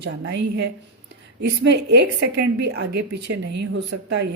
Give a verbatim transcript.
जाना ही है। इसमें एक सेकंड भी आगे पीछे नहीं हो सकता।